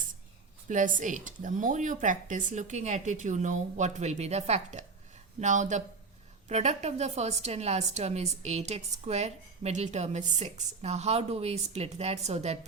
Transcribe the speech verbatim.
plus eight. The more you practice looking at it, you know what will be the factor. Now the product of the first and last term is eight x square, middle term is six. Now how do we split that so that